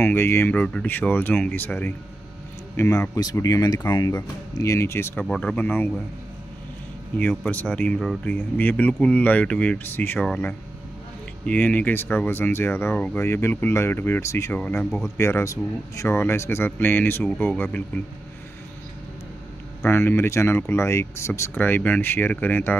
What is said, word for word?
होंगे, ये embroidered shawls होंगी सारी, ये मैं आपको इस वीडियो में दिखाऊंगा। ये नीचे इसका बॉर्डर बना हुआ है, ये ऊपर सारी एम्ब्रॉयडरी है। ये बिल्कुल लाइट वेट सी शॉल है, ये नहीं कि इसका वज़न ज़्यादा होगा, ये बिल्कुल लाइट वेट सी शॉल है। बहुत प्यारा सूट शॉल है, इसके साथ प्लेन ही सूट होगा बिल्कुल। काइंडली मेरे चैनल को लाइक, सब्सक्राइब एंड शेयर करें।